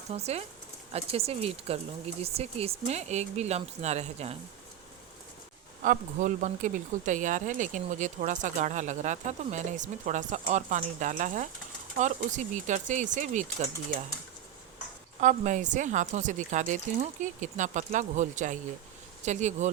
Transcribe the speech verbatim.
हाथों से अच्छे से बीट कर लूँगी, जिससे कि इसमें एक भी लम्प्स ना रह जाएं। अब घोल बन के बिल्कुल तैयार है, लेकिन मुझे थोड़ा सा गाढ़ा लग रहा था तो मैंने इसमें थोड़ा सा और पानी डाला है और उसी बीटर से इसे बीट कर दिया है। अब मैं इसे हाथों से दिखा देती हूँ कि कितना पतला घोल चाहिए। चलिए घोल